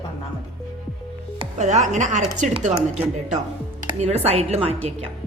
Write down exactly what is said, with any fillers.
വന്നാൽ മതി. അപ്പോൾ അതാ അങ്ങനെ അരച്ചെടുത്ത് വന്നിട്ടുണ്ട് കേട്ടോ. ഇനി ഇവിടെ സൈഡിൽ മാറ്റി വയ്ക്കാം.